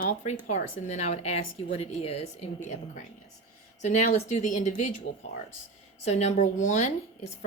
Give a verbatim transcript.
all three parts, and then I would ask you what it is, and it would be epicranius. So now let's do the individual parts. So number one is